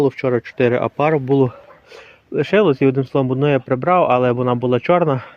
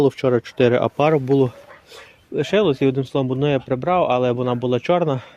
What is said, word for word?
Вчора чотири опари було. Лишилось, і одним словом, одну я прибрав, але вона була чорна.